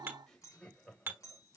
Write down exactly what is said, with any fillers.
(no speech)